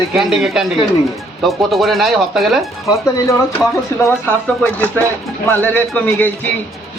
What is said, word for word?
ক্যান্ডিং এ ক্যান্ডিং ক্যান্ডিং তো কত করে নাই হপ্তা গেলে হপ্তা নিলে ওরা ছশো ছিল আবার সাতশো করে দিতে মালের রেট কমে গেছি